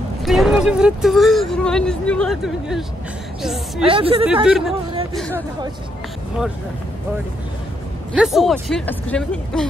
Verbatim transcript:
Я не можу врятувати, нормально знімати мені аж смішно, стидурно. Що ти хочеш? Боже, Орі. Несуть. О, скажи мені.